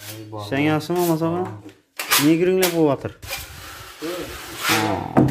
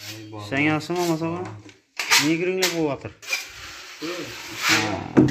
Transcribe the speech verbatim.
Sen yaxshimi, masalan? Negringlar bo'latir.